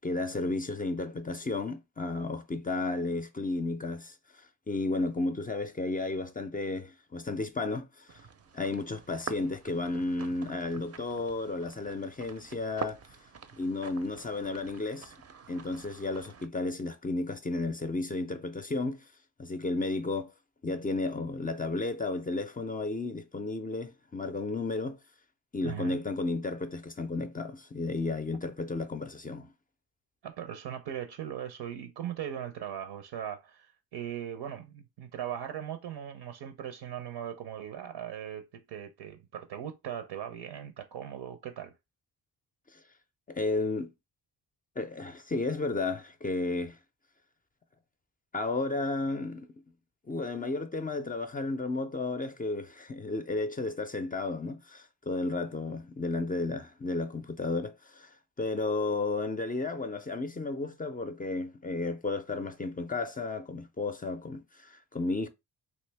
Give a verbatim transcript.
que da servicios de interpretación a hospitales, clínicas. Y bueno, como tú sabes que ahí hay bastante, bastante hispano, hay muchos pacientes que van al doctor o a la sala de emergencia y no, no saben hablar inglés. Entonces ya los hospitales y las clínicas tienen el servicio de interpretación, así que el médico ya tiene o la tableta o el teléfono ahí disponible, marca un número y los Ujú. conectan con intérpretes que están conectados. Y de ahí ya yo interpreto la conversación. Ah, pero suena pila de chulo eso. ¿Y cómo te ha ido en el trabajo? O sea, eh, bueno, trabajar remoto no, no siempre es sinónimo de comodidad, eh, te, te- te- pero te gusta, te va bien, estás cómodo, ¿qué tal? El- eh, sí, es verdad que ahora, bueno, el mayor tema de trabajar en remoto ahora es que el, el hecho de estar sentado, ¿no? Todo el rato delante de la, de la computadora. Pero en realidad, bueno, sí, a mí sí me gusta porque eh, puedo estar más tiempo en casa, con mi esposa, con, con mi hijo.